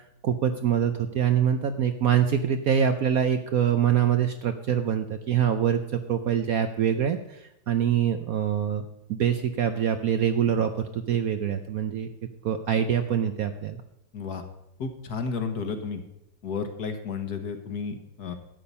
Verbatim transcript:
खूपच मदत होते आणि म्हणतात ना, एक मानसिकरित्याही आपल्याला एक अ, मनामध्ये स्ट्रक्चर बनतं, की हां, वर्कचं प्रोफाइलचे ॲप वेगळे आहेत आणि अ, बेसिक ॲप जे आपले रेग्युलर वापरतो ते वेगळे आहेत. म्हणजे एक अ, आयडिया पण येते आपल्याला. वाह! खूप छान करून ठेवलंय तुम्ही. वर्क लाईफ म्हणजे ते तुम्ही अ